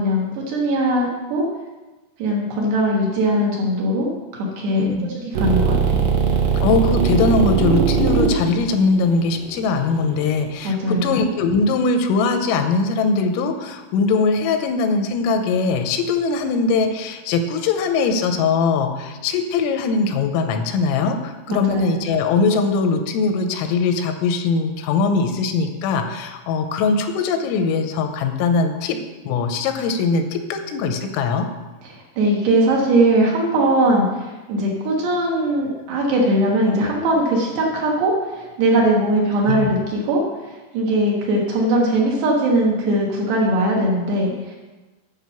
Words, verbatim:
그냥 꾸준히 하고 그냥 건강을 유지하는 정도로 그렇게 꾸준히 가는 것 같아요. 어 그거 대단한 거죠. 루틴으로 자리를 잡는다는 게 쉽지가 않은 건데 보통 맞아요. 이렇게 운동을 좋아하지 않는 사람들도 운동을 해야 된다는 생각에 시도는 하는데 이제 꾸준함에 있어서 실패를 하는 경우가 많잖아요. 그러면은 맞아요. 이제 어느 정도 루틴으로 자리를 잡으신 경험이 있으시니까 어 그런 초보자들을 위해서 간단한 팁 뭐 시작할 수 있는 팁 같은 거 있을까요? 네 이게 사실 한 번 인제 꾸준하게 되려면 이제 한 번 그 시작하고 내가 내 몸의 네. 변화를 느끼고 이게 그 점점 재밌어지는 그 구간이 와야 되는데